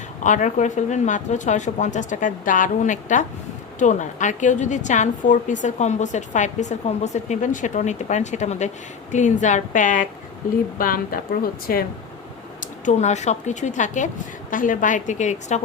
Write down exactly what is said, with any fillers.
Order করে ফেলবেন মাত্র ছয়শো পঞ্চাশ টাকায় দারুণ একটা টোনার। আর কেউ যদি চান ফোর পিসের কম্বো সেট, ফাইভ পিসের কম্বো সেট নেবেন সেটাও নিতে পারেন। সেটার মধ্যে ক্লিনজার, প্যাক, লিপ বাম, তারপর হচ্ছে টোনার সব কিছুই থাকে। তাহলে বাইরে থেকে এক্সট্রা